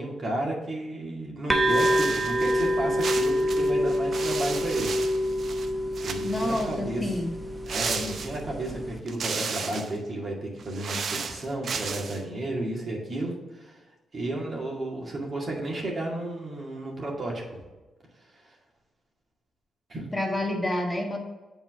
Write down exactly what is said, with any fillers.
Tem um cara que não quer, não quer que você faça aquilo porque vai dar mais trabalho para ele. Não, assim. É, não tem na cabeça que aquilo vai dar trabalho para ele, que ele vai ter que fazer uma inspeção, que vai dar dinheiro, isso e aquilo. E eu, eu, você não consegue nem chegar num, num protótipo. Para validar, né?